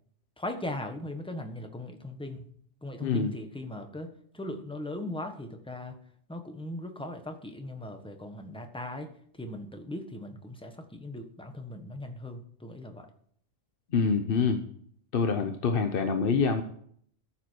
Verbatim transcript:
thoái trào giống như mấy cái ngành như là công nghệ thông tin. Công nghệ thông ừ. tin thì khi mà cái số lượng nó lớn quá thì thực ra nó cũng rất khó để phát triển, nhưng mà về còn ngành data ấy, thì mình tự biết thì mình cũng sẽ phát triển được bản thân mình nó nhanh hơn, tôi nghĩ là vậy. Ừ, ừ. Tôi, tôi hoàn toàn đồng ý với ông.